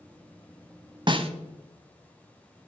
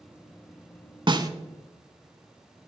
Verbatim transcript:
(no speech)